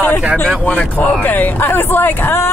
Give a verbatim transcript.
Okay, I meant one o'clock. Okay, I was like, uh.